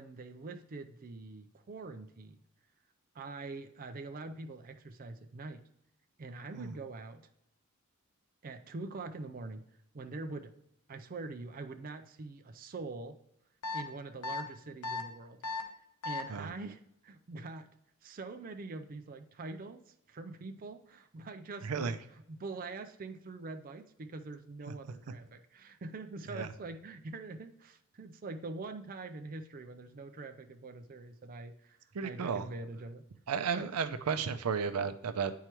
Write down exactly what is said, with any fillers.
they lifted the quarantine, I uh, they allowed people to exercise at night, and I would mm. go out at two o'clock in the morning when there would, I swear to you, I would not see a soul in one of the largest cities in the world. And wow. I got so many of these like titles from people by just really? like, blasting through red lights because there's no other traffic. So yeah. it's like you're, it's like the one time in history when there's no traffic in Buenos Aires, and I, it's pretty I cool. took advantage of it. I, I have a question for you about about